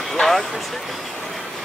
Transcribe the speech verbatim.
Relaxa, chega.